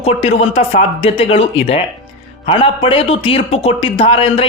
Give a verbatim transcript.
ಕೊಟ್ಟಿರುವಂಥ ಸಾಧ್ಯತೆಗಳು ಇದೆ. ಹಣ ಪಡೆದು ತೀರ್ಪು ಕೊಟ್ಟಿದ್ದಾರೆ ಅಂದರೆ